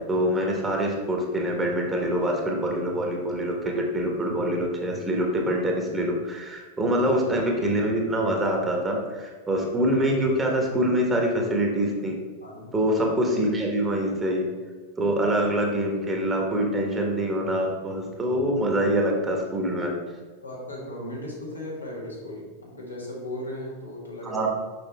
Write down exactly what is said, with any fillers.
तो मैंने सारे स्पोर्ट्स खेले हैं, बैडमिंटन ले लो, बास्केटबॉल ले लो, वॉलीबॉल ले लो, क्रिकेट ले लो, फुटबॉल ले लो, चेस ले लो, टेबल टेनिस ले लो। तो मतलब उस टाइम पे खेलने में भी इतना मज़ा आता था। और स्कूल में ही क्यों क्या था, स्कूल में ही सारी फैसिलिटीज़ थी, तो सब कुछ सीखा भी वहीं से ही। तो अलग-अलग गेम खेलना, कोई टेंशन नहीं होना, बस तो वो मज़ा ही अलग था स्कूल में। तो आपका गवर्नमेंट स्कूल था या प्राइवेट स्कूल? आप जैसा बोल रहे हैं तो तो लग हाँ।